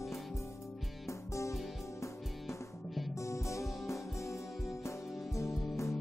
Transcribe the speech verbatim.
(no speech)